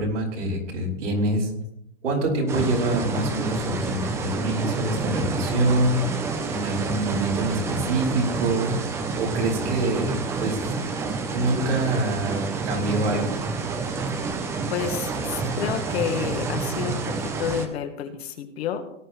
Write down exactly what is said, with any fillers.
Problema que que tienes, ¿cuánto tiempo llevan más o menos desde desde un inicio de esta relación? ¿En algún momento en específico? ¿O crees que, pues, nunca cambió algo? Pues, creo que ha sido un poquito desde el principio.